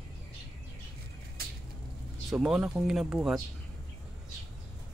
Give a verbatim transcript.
So mao na akong ginabuhat